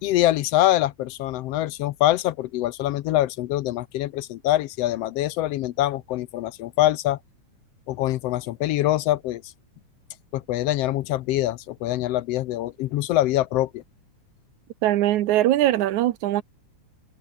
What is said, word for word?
idealizada de las personas, una versión falsa, porque igual solamente es la versión que los demás quieren presentar, y si además de eso la alimentamos con información falsa o con información peligrosa, pues, pues puede dañar muchas vidas o puede dañar las vidas de otros, incluso la vida propia. Totalmente, Erwin, de verdad me gustó mucho.